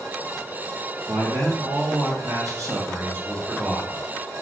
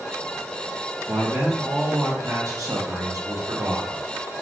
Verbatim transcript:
By then all our past sufferings were forgotten.